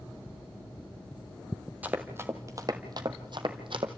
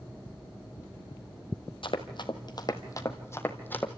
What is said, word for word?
(no speech)